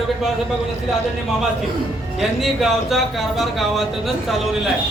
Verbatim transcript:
बाळासाहेब बागुल असतील, आदरणीय मामा असतील, यांनी गावचा कारभार गावातूनच चालवलेला आहे.